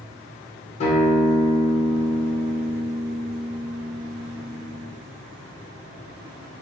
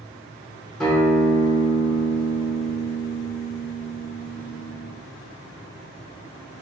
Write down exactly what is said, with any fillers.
(no speech)